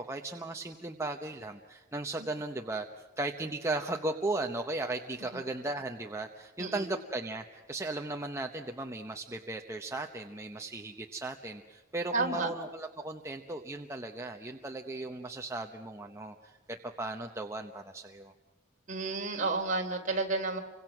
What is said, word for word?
kahit sa mga simpleng bagay lang. Nang sa gano'n 'di ba, kahit hindi ka kagwapuhan o kaya kahit di ka Mm, kagandahan 'di ba, yung mm, tanggap ka niya. Kasi alam naman natin 'di ba may mas be-better sa'tin, may mas hihigit sa'tin. Pero kung tama, marunong ka lang makuntento, yun talaga, yun talaga yung masasabi mong ano, kahit papaano the one para sa'yo. hmm, oo nga 'no, talaga naman.